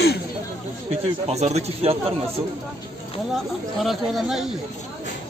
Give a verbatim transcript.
Peki pazardaki fiyatlar nasıl? Valla parası olanlar iyi.